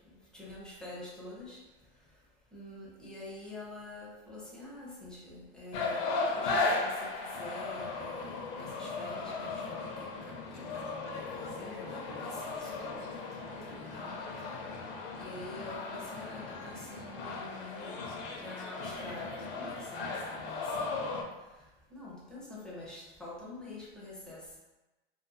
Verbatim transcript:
tivemos férias todas, hum, e aí ela falou assim, ah, Cíntia, é, se você quiser, é, essas férias que a gente vai fazer, eu não preciso. E aí ela falou assim, ah, assim, pra mostrar, assim, não, tô pensando, mas falta um mês pro recesso.